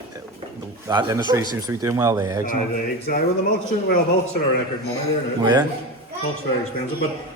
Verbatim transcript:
that industry seems to be doing well. The eggs. Uh, the eggs. I well, the milk's doing well. Milk's at our record money there. Oh yeah. Milk's very expensive, but